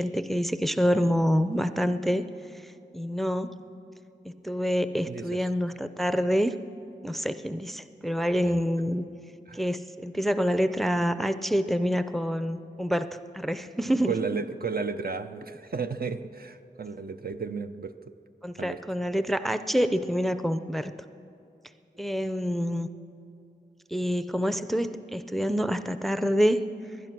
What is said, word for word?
gente que dice que yo duermo bastante y no. Estuve ¿Quién dice eso? estudiando hasta tarde, no sé quién dice, pero alguien que es, empieza con la letra H y termina con Humberto. Arre. Con la, let- con la letra A. Con la letra A y termina en Berto. Contra- con la letra H y termina con Berto. Em, y como es, estuve est- estudiando hasta tarde,